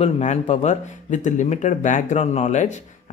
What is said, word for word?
manpower with limited background knowledge